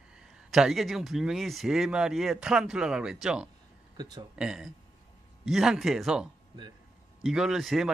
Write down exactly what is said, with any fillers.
자, 이게 지금 분명히 세 마리의 타란툴라라고 했죠? 그렇죠. 예. 이 상태에서 네. 이거를 세 마리